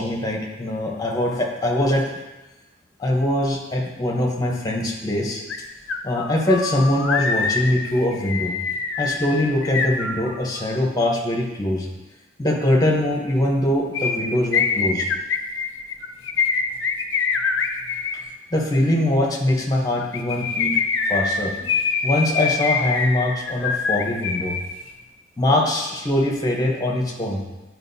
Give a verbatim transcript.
Like, no, I was at, I was at I was at one of my friend's place. Uh, I felt someone was watching me through a window. I slowly looked at the window. A shadow passed very close. The curtain moved even though the windows were closed. The feeling watch makes my heart even beat faster. Once I saw hand marks on a foggy window. Marks slowly faded on its own.